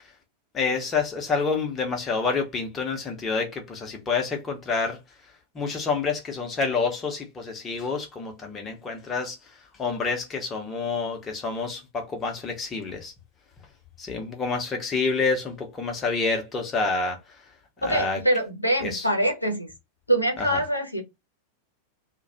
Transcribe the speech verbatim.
Es, es, es algo demasiado variopinto en el sentido de que pues así puedes encontrar muchos hombres que son celosos y posesivos, como también encuentras hombres que somos, que somos un poco más flexibles. Sí, un poco más flexibles, un poco más abiertos a, Ok, a pero ven, eso. paréntesis. Tú me acabas Ajá. de decir